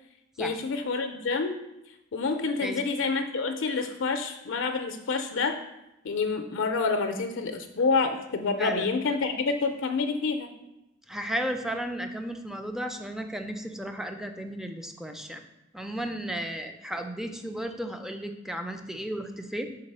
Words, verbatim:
يعني يعني شوفي حوار الجيم، وممكن ماشي. تنزلي زي ما انتي قلتي الاسكواش، ملعب الاسكواش ده يعني مرة ولا مرتين في الأسبوع تجربي، فعلا يمكن تعجبك وتكملي فيها. هحاول فعلا اكمل في الموضوع ده، عشان انا كان نفسي بصراحة ارجع تاني للسكواش يعني. عموما آه، هابديت يو برضه، هقولك عملت ايه ورحت فين.